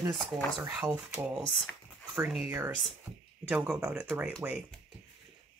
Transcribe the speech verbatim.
fitness goals or health goals for New Year's don't go about it the right way.